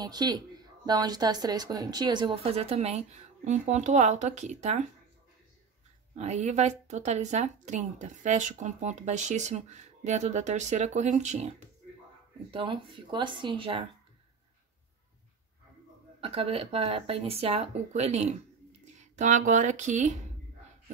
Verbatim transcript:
Aqui, da onde tá as três correntinhas, eu vou fazer também um ponto alto aqui, tá? Aí, vai totalizar trinta. Fecho com ponto baixíssimo dentro da terceira correntinha. Então, ficou assim já. Para iniciar o coelhinho. Então, agora aqui,